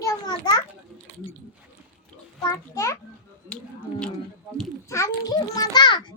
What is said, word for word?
পাটে ঠান্ডি মজা